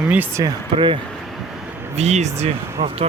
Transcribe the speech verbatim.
В місці при в'їзді в авторинок